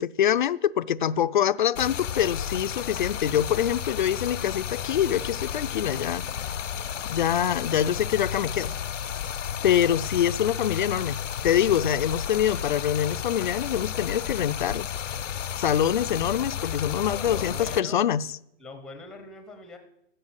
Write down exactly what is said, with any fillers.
Efectivamente, porque tampoco da para tanto, pero sí suficiente. Yo, por ejemplo, yo hice mi casita aquí, yo aquí estoy tranquila, ya, ya, ya yo sé que yo acá me quedo. Pero sí es una familia enorme. Te digo, o sea, hemos tenido para reuniones familiares, hemos tenido que rentar salones enormes porque somos más de doscientas personas. Lo bueno de la reunión familiar